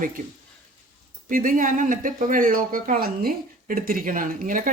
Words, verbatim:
വെക്കും. അപ്പം ഇത് ഞാൻ എന്നിട്ട് ഇപ്പോൾ വെള്ളമൊക്കെ കളഞ്ഞ് എടുത്തിരിക്കണതാണ്. ഇങ്ങനെ